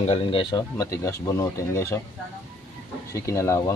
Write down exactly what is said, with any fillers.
Tanggalin guys, oh, matigas bunutin guys, oh. Si kinalawang.